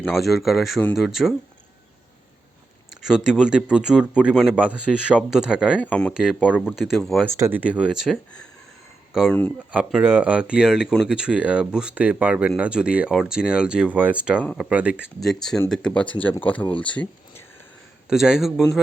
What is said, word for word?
নজর কাড়া সৌন্দর্য। সত্যি বলতে প্রচুর পরিমাণে বাতাসের শব্দ থাকায় আমাকে পরবর্তীতে ভয়েসটা দিতে হয়েছে, কারণ আপনারা ক্লিয়ারলি কোনো কিছুই বুঝতে পারবেন না যদি অরিজিনাল যে ভয়েসটা আপনারা দেখছেন দেখতে পাচ্ছেন যে আমি কথা বলছি। তো যাই হোক বন্ধুরা,